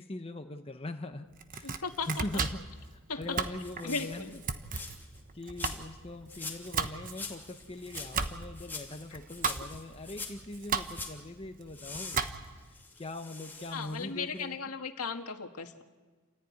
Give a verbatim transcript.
चीज पे फोकस कर रहा था। अगला मुझे वो बोलेगा कि उसको सीनियर को बोला कि मैं फोकस के लिए गया हुआ था, मैं उधर बैठा था फोकस कर रहा था। अरे किस चीज़ पे फोकस कर रही थी तो बताओ क्या, मतलब क्या हाँ, मतलब मेरे कहने का मतलब वही काम का फोकस था।